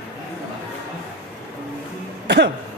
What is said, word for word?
(no speech)